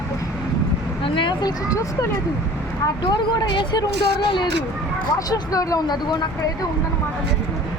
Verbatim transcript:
అన్నయ్య అసలు చూసుకోలేదు. ఆ డోర్ కూడా ఏసీ రూమ్ డోర్లో లేదు, వాష్రూమ్స్ డోర్లో ఉంది. అదిగో అక్కడైతే ఉందన్నమాట.